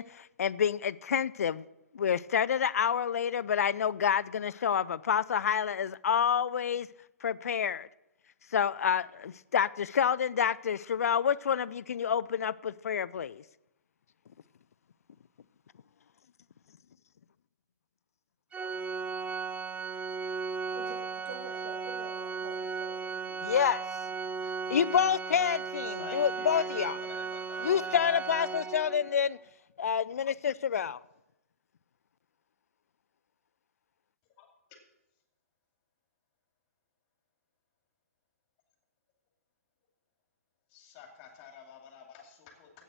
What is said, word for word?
and being attentive. We're started an hour later, but I know God's going to show up. Apostle Hyla is always prepared. So, uh, Doctor Sheldon, Doctor Sherelle, which one of you can you open up with prayer, please? Yes. You both tag team. Do it, both of y'all. You start, Apostle Sheldon, then uh, Minister Sherelle.